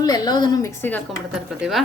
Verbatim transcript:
Full ಎಲ್ಲದನ್ನು ಮಿಕ್ಸಿಗೆ ಹಾಕೊಂಡ್ಬಿಡ್ತಾರೆ ಪ್ರತಿಭಾ.